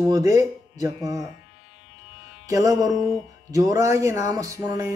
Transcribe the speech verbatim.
ಜಪ. ಕೆಲವರು ಜೋರಾಗಿ ನಾಮಸ್ಮರಣೆ